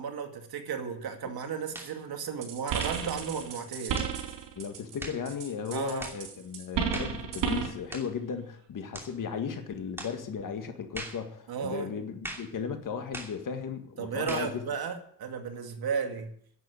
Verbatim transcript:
عمر لو تفتكر وك- كان معانا ناس كتير في نفس المجموعة، أنا عرفت عنده مجموعتين. لو تفتكر يعني هو اه كان طريقته في التدريس حلوة جدا، بيحسب بيعيشك الدرس، بيعيشك القصة، اه ب- اه ب- بيكلمك كواحد فاهم طب ايه وكواحد عايز رأيك يفهم. بقى؟ أنا بالنسبة لي